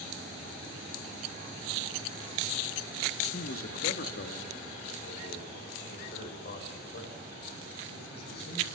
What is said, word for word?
He was a clever fellow.